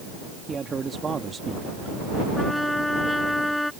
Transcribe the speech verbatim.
He had heard his father speak of them.